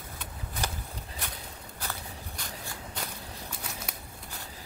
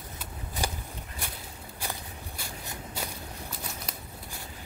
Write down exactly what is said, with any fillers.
(no speech)